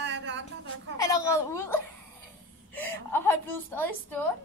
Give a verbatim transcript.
Er der andre, der kommer? Han er røget ud, og han er blevet stadig stående.